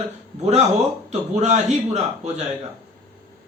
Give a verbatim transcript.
बुरा हो तो बुरा ही बुरा हो जाएगा।